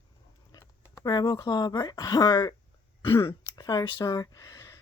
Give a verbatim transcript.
Bramble Claw, Bright Heart, Firestar,